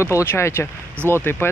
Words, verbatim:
вы получаете злотый пэт.